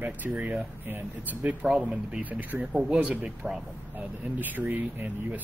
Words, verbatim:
bacteria, and it's a big problem in the beef industry, or was a big problem. Uh, the industry and the U S